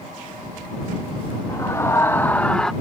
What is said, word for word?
(no speech)